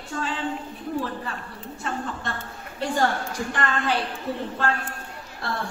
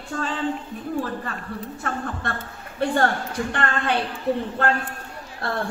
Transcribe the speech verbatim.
cho em những nguồn cảm hứng trong học tập. Bây giờ chúng ta hãy cùng quan uh,